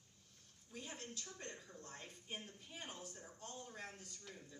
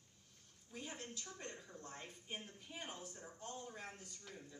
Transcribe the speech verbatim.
We have interpreted her life in the panels that are all around this room. They're